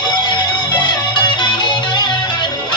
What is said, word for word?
(no speech)